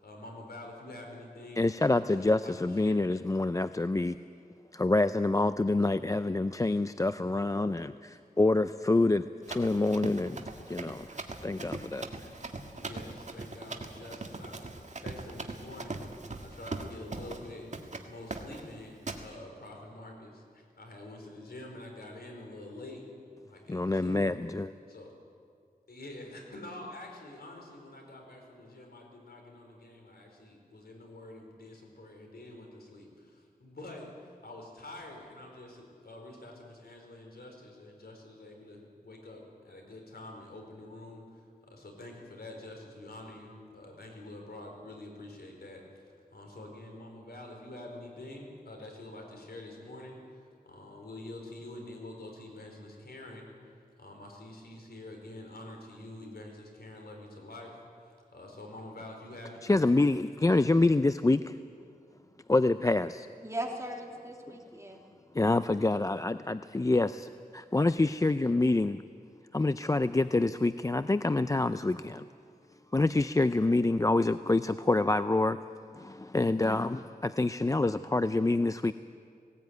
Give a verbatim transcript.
And shout out to Justice for being here this morning after me harassing him all through the night, having him change stuff around and order food at two in the morning, and you know, thank God for that. On that mat, Jim. So, yeah, no, actually, honestly, when I got back from the gym, I did not get on the game. I actually was in the Word and did some prayer and then went to sleep. But I was tired, and I just uh, reached out to Miss Angela and Justice, and Justice was able to wake up at a good time and open the room. Uh, so thank you for that, Justice. We honor you. Uh, thank you, Lil Broad. Really appreciate that. Um, so again, Mama Val, if you have anything uh, that you would like to share this morning, uh, we'll yield to you, and then we'll go to Evangelist Karen. Um, I see she's here again. Honor to you, Evangelist Karen. Love you to life. Uh, so, Mama Val, if you have, she has a meeting. Karen, is your meeting this week, or did it pass? Yes, sir. It's this week. Yeah. Yeah, I forgot. I, I, I, yes. Why don't you share your meeting? I'm going to try to get there this weekend. I think I'm in town this weekend. Why don't you share your meeting? You're always a great supporter of I R O A R, and um, I think Chanel is a part of your meeting this week.